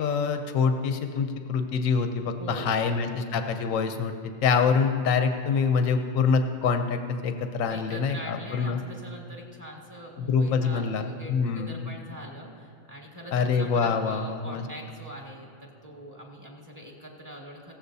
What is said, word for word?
अ, छोटीशी तुमची कृती जी होती फक्त हं. हाय मेसेज टाकायची व्हॉइस नोटची त्यावरून डायरेक्ट तुम्ही म्हणजे पूर्ण कॉन्टॅक्टच एकत्र आणले नाही एकत्र का? आणले पूर्ण आणि त्याच्यानंतर एक छानसं ग्रुपच पहिला बनला. गेट हं. टुगेदर पण झालं आणि खरंच अरे त्याच्यामुळे वाह! वाह! अ, वाह! मस्त. कॉन्टॅक्ट जो आहे तर तो आम्ही आम्ही सगळे एकत्र आलो आणि खरंच